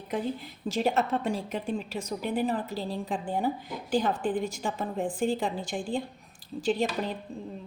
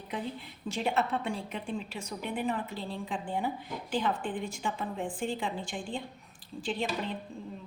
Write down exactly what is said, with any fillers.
ਠੀਕ ਆ जी ਜਿਹੜਾ ਆਪਾਂ ਪਨੇਕਰ ਤੇ ਮਿੱਠੇ ਸੋਡਿਆਂ ਦੇ ਨਾਲ ਕਲੀਨਿੰਗ ਕਰਦੇ ਆ ਨਾ ਤੇ ਹਫਤੇ ਦੇ ਵਿੱਚ ਤਾਂ ਆਪਾਂ ਨੂੰ ਵੈਸੇ ਵੀ ਕਰਨੀ ਚਾਹੀਦੀ ਆ ਜਿਹੜੀ ਆਪਣੀ